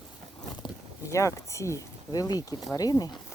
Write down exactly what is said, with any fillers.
як ці великі тварини